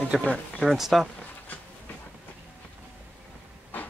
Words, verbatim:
different different stuff.